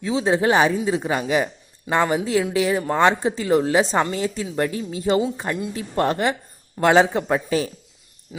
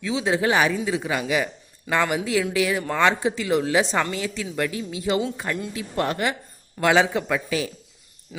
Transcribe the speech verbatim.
யூதர்கள் அறிந்திருக்கிறாங்க. நான் வந்து என்னுடைய மார்க்கத்தில் உள்ள சமயத்தின்படி மிகவும் கண்டிப்பாக வளர்க்கப்பட்டேன்.